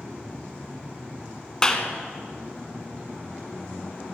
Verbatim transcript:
(no speech)